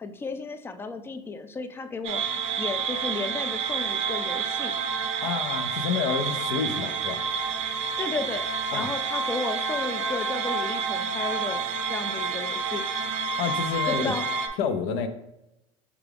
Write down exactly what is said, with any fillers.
很贴心的想到了这一点，所以他给我也就是连带着送了一个游戏。啊，是什么游戏 ？Switch 嘛，是吧？对对对，然后他给我送了一个叫做《武力全开》的这样的一个游戏。啊，就是那个跳舞的那个。